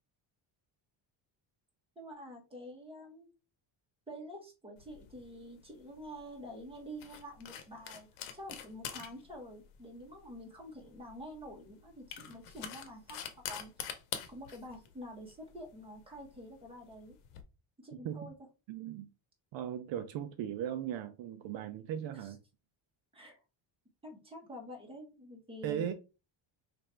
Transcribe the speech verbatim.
Nhưng mà cái um, playlist của chị thì chị cứ nghe đấy, nghe đi nghe lại một bài chắc là phải một tháng trời, đến cái mức mà mình không thể nào nghe nổi nữa thì chị mới chuyển sang bài khác, hoặc là có một cái bài nào đấy xuất hiện mà thay thế được cái bài đấy chị mới thôi cơ. Ờ, kiểu chung thủy với âm nhạc của bài mình thích ra hả? Chắc chắc là vậy đấy, bởi vì thế